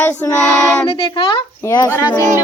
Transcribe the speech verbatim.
हमने देखा।